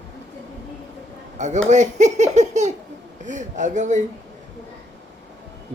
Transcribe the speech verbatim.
अगं बाई अगं बाई